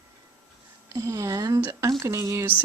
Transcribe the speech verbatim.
And I'm going to use